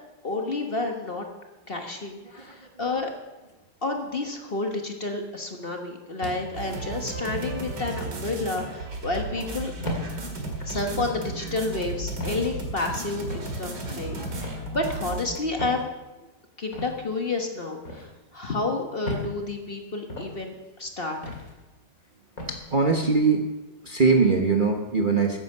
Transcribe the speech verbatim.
only one not cashing uh, on this whole digital tsunami. Like I am just standing with an umbrella while people surf on the digital waves, yelling passive income thing. But honestly, I am kinda curious now. How uh, do the people even start? Honestly, same here, you know, even I